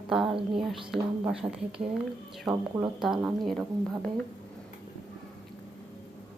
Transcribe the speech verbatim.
তাল নিয়ে আসছিলাম বাসা থেকে, সবগুলো তাল আমি এরকমভাবে